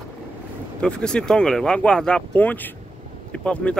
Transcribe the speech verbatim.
Então fica assim então, galera. Vamos aguardar a ponte e pavimentar.